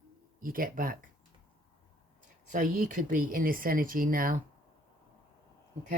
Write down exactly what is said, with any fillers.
you get back. So you could be in this energy now. Okay.